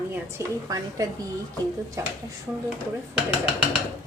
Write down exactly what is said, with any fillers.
পানি আছে, এই পানিটা দিয়ে কিন্তু চাটা সুন্দর করে ফুটে যাবে।